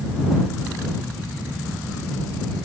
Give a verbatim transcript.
(no speech)